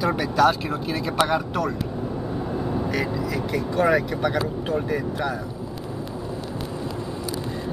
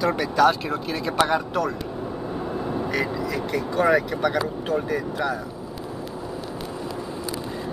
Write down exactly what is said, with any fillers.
tormentadas que no tiene que pagar toll. En, en que en Coral hay que pagar un toll de entrada.